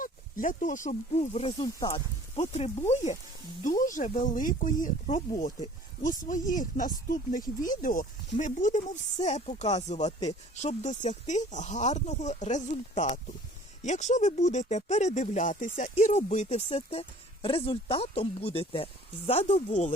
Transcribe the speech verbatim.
Для того, щоб був результат, потребує дуже великої роботи. У своїх наступних відео ми будемо все показувати, щоб досягти гарного результату. Якщо ви будете передивлятися і робити все це, результатом будете задоволені.